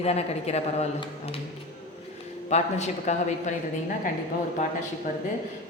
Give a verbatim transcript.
இதானே கிடைக்கிற பரவாயில்ல அப்படின்னு பார்ட்னர்ஷிப்புக்காக வெயிட் பண்ணிட்டு இருந்தீங்கன்னா கண்டிப்பாக ஒரு பார்ட்னர்ஷிப் வருது.